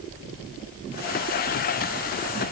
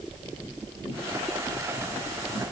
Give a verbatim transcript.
(no speech)